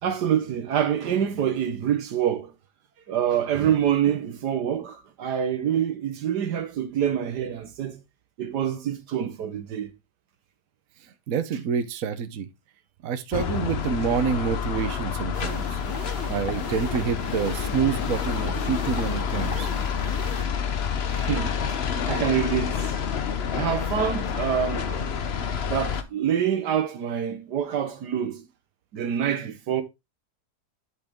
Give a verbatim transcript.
Absolutely. I've been aiming for a brisk walk uh, every morning before work. I really, it really helps to clear my head and set a positive tone for the day. That's a great strategy. I struggle with the morning motivation sometimes. I tend to hit the snooze button a few too many times. I can relate. I have found um, that laying out my workout clothes the night before